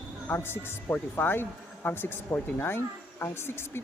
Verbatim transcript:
ang six forty-five, ang six forty-nine, ang six fifty,